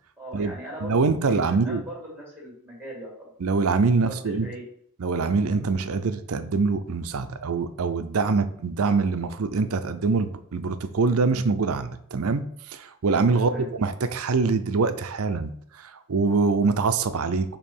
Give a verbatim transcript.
آه، طيب يعني أنا لو برضه انت شغال العميل برضه في نفس المجال يعتبر، لو العميل بس نفسه انت بعيد. لو العميل انت مش قادر تقدم له المساعده او او الدعم الدعم اللي المفروض انت هتقدمه، الب- البروتوكول ده مش موجود عندك، تمام، والعميل غاضب تمام. ومحتاج حل دلوقتي حالا و- ومتعصب عليك